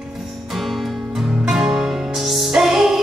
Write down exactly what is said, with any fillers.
(no speech)